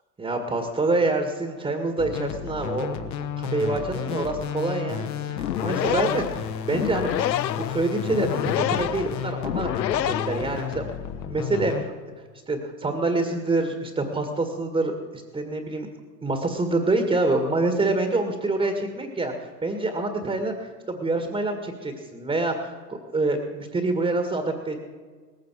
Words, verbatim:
Ya pasta da yersin, çayımızı da içersin abi. O kafeyi bir açarsın da orası kolay ya. Ama zaten bence hani bu söylediğim şeyler bunlar değil, bunlar ana şeyler yani işte mesele işte sandalyesidir, işte pastasıdır, işte ne bileyim masasıdır değil ki abi. Ama mesele bence o müşteri oraya çekmek ya. Bence ana detaylar işte bu yarışmayla mı çekeceksin veya e, müşteriyi buraya nasıl adapte